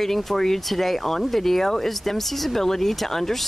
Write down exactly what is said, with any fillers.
For you today on video is Dempsey's ability to understand